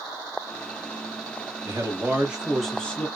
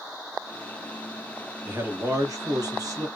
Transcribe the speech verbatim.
They had a large force of slip